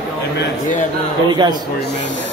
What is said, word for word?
Hey, man. Yeah, man. Okay, you guys. For you, man.